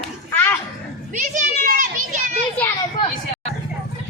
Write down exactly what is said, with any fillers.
B C N B C N